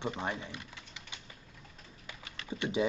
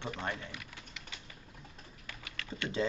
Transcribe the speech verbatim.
put my name. Put the day.